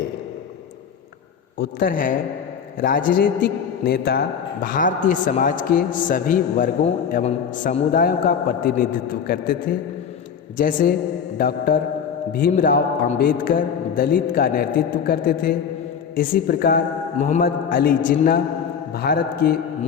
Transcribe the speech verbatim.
उत्तर है राजनीतिक नेता भारतीय समाज के सभी वर्गों एवं समुदायों का प्रतिनिधित्व करते थे। जैसे डॉक्टर भीमराव अंबेडकर दलित का नेतृत्व करते थे, इसी प्रकार मोहम्मद अली जिन्ना भारत के